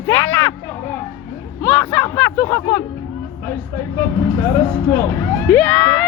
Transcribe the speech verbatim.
Vela! Morgen op pad toegekomen! Hij staat op, daar is twaalf. Ja!